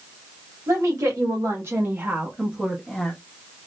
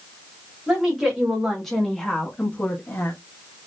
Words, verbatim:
"Let me get you a lunch, anyhow," implored Aunt